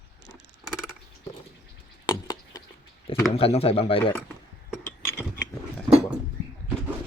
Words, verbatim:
แต่ที่สำคัญต้องใส่บางใบด้วย